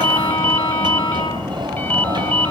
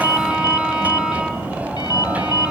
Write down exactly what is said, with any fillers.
(no speech)